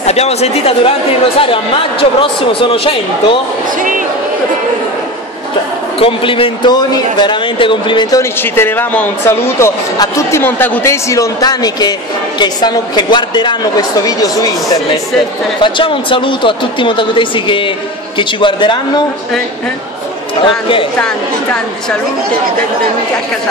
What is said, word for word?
Abbiamo sentita durante il rosario, a maggio prossimo sono cento? Sì. Complimentoni, veramente complimentoni, ci tenevamo a un saluto a tutti i montagutesi lontani che, che, stanno, che guarderanno questo video su internet. Sì, sì, sì. Facciamo un saluto a tutti i montagutesi che, che ci guarderanno. Eh, eh. Tanti, okay. tanti, tanti saluti e benvenuti a casa.